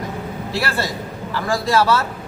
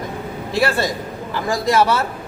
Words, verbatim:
ঠিক আছে, আমরা যদি আবার